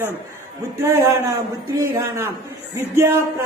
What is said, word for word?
बुद्धिर्घाणां बुद्धिर्घाणां विद्या